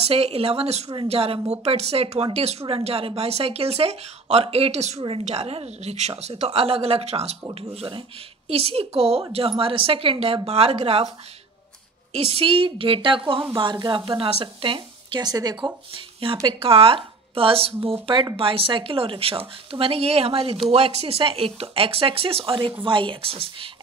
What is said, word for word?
से eleven student जा रहे हैं, मोपेड से ट्वेंटी स्टूडेंट जा रहे हैं, बाईसाइकिल से और एट स्टूडेंट जा रहे हैं रिक्शा से। तो अलग अलग ट्रांसपोर्ट यूज़ हो रहे हैं। इसी को जो हमारा सेकंड है बार ग्राफ, इसी डेटा को हम बार ग्राफ बना सकते हैं। कैसे, देखो यहाँ पे कार, बस, मोपेड, बाईसाइकिल और रिक्शा। तो मैंने ये हमारी दो एक्सिस हैं, एक तो एक्स एक्सिस और एक वाई एक्सिस।